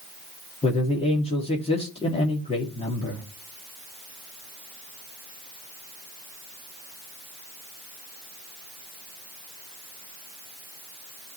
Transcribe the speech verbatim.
whether the angels exist in any great number.